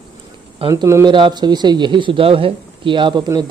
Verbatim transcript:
अंत में मेरा आप सभी से यही सुझाव है कि आप अपने